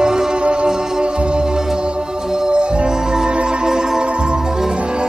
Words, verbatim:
(no speech)